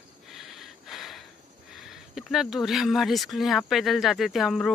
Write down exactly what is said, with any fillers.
इतना दूर है हमारे स्कूल। यहाँ पैदल जाते थे हम रोज।